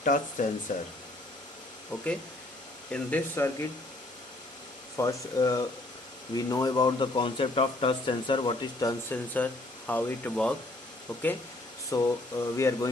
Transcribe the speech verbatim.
touch sensor. Okay, in this circuit, first uh, we know about the concept of touch sensor. What is touch sensor, how it works. Okay, so uh, we are going